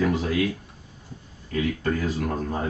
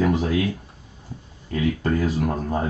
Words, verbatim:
Temos aí ele preso na área